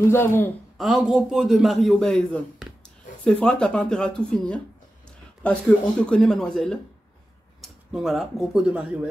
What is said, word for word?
Nous avons un gros pot de Marie obèse. Sephora, t'as pas intérêt à tout finir. Parce qu'on te connaît, mademoiselle. Donc voilà, gros pot de Marie obèse.